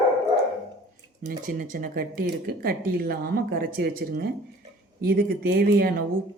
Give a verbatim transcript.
இன்னும் சின்ன சின்ன கட்டி இருக்குது, கட்டி இல்லாமல் கரைச்சி வச்சுருங்க. இதுக்கு தேவையான உப்பு